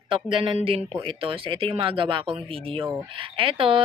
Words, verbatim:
TikTok, ganun din po ito. So, ito yung mga gawa kong video. Ito,